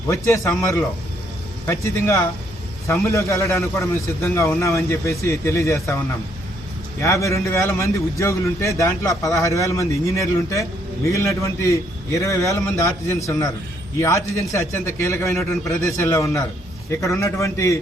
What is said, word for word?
వచ్చే సమ్మర్లో ఖచ్చితంగా సమ్మెలోకి వెళ్ళడానికి కూడా మేము సిద్ధంగా ఉన్నామని చెప్పేసి తెలియజేస్తా ఉన్నాం. యాభై రెండు వేల మంది ఉద్యోగులుంటే దాంట్లో పదహారు వేల మంది ఇంజనీర్లుంటే మిగిలినటువంటి ఇరవై వేల మంది ఆర్టిజన్స్ ఉన్నారు. ఈ ఆర్టిజన్స్ అత్యంత కీలకమైనటువంటి ప్రదేశాల్లో ఉన్నారు. ఇక్కడ ఉన్నటువంటి